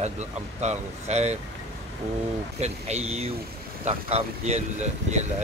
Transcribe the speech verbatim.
هاد الامطار الخير، وكنحييو الطاقم ديال ديال